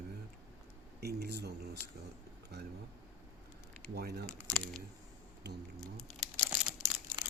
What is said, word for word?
İngiliz dondurması galiba. Why not diye dondurma.